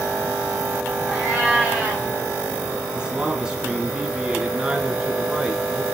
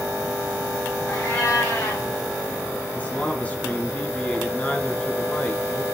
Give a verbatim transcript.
This lava stream deviated neither to the right